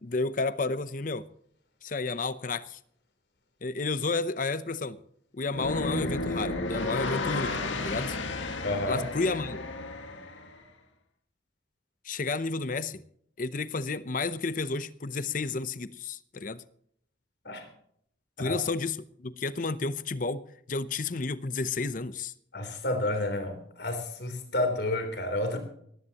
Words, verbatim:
Daí o cara parou e falou assim, meu, isso aí, Yamal, craque. Ele, ele usou a, a expressão, o Yamal não é um evento raro, o Yamal é um evento único, tá ligado? Mas Aham. pro Yamal chegar no nível do Messi, ele teria que fazer mais do que ele fez hoje por dezesseis anos seguidos, tá ligado? Tu tem noção Ah, disso? Do que é tu manter um futebol de altíssimo nível por dezesseis anos? assustador, né, meu? Assustador, cara. Outra.